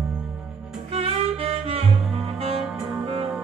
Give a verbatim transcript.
(no speech)